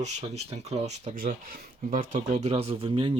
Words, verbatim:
droższa niż ten klosz, także warto go od razu wymienić.